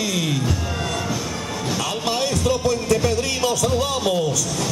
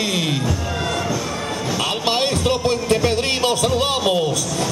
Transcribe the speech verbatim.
Al maestro Puente Pedrino saludamos.